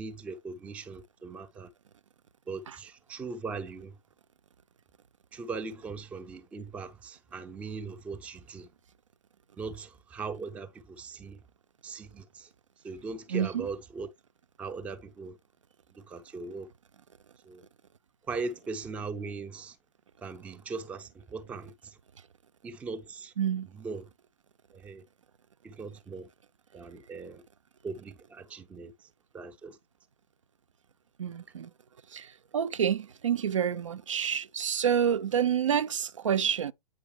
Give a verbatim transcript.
need recognition to matter, but true value true value comes from the impact and meaning of what you do, not how other people see see it. So you don't care Mm-hmm. about what how other people look at your work. So quiet personal wins can be just as important, if not Mm. more, eh, if not more than um public achievement. That's just Okay. Okay. Thank you very much. So the next question.